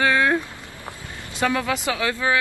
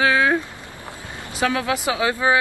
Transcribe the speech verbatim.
Some of us are over it.